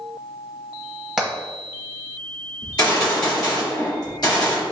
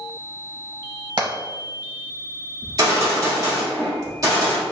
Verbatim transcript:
(no speech)